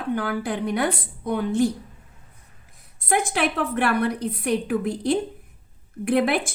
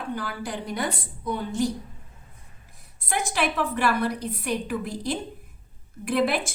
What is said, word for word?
non-terminals only. Such type of grammar is said to be in Graebsch